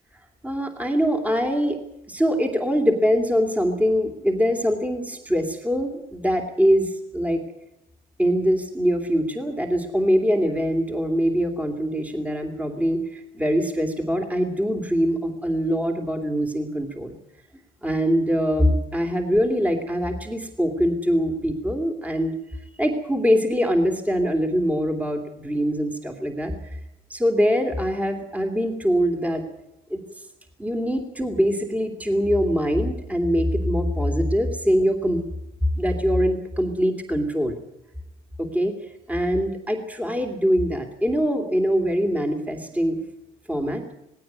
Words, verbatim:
Uh, I know I so it all depends on something. If there's something stressful that is like in this near future, that is, or maybe an event or maybe a confrontation that I'm probably very stressed about, I do dream of a lot about losing control. And um I have really like I've actually spoken to people and like who basically understand a little more about dreams and stuff like that. So there I have I've been told that it's you need to basically tune your mind and make it more positive, saying you're com- that you're in complete control. Okay, and I tried doing that in a in a very manifesting format.